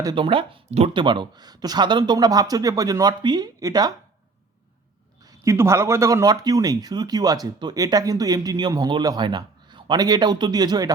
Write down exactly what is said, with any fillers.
তোমরা ধরতে পারো। তো সাধারণ তোমরা ভাবছো যে নট পি এটা, কিন্তু ভালো করে দেখো নট কিউ নেই, শুধু কিউ আছে, তো এটা কিন্তু এমটি নিয়ম ভঙ্গ করলে হয় না। অনেকে এটা উত্তর দিয়েছো, এটা